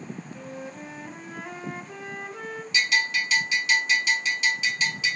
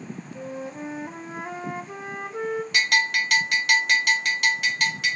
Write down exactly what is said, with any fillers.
(no speech)